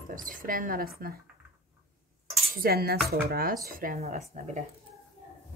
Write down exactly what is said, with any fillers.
Süfrənin arasına süzəndən sonra süfrənin arasına belə